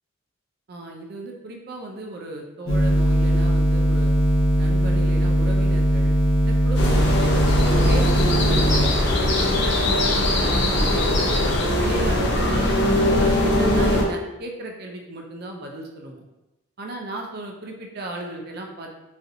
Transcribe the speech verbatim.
ஆ இது வந்து குறிப்பா வந்து ஒரு தோழனோ இல்லைன்னா வந்து ஒரு நண்பன் இல்லைன்னா உறவினர்கள் இல்ல குடும்பத்தினரோ என்னன்னா என்ன? கேட்கிற கேள்விக்கு மட்டும் தான் பதில் சொல்லுவோம். ஆனா நான் சொ குறிப்பிட்ட ஆளுங்கள்ட்டலாம் பாத்